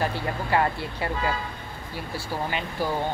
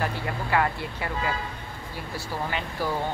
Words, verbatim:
degli avvocati. È chiaro che in questo momento